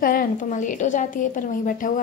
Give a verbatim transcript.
करण पर माँ लेट हो जाती है, पर वहीं बैठा हुआ